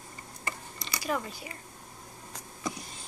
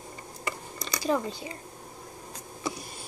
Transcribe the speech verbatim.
Get over here.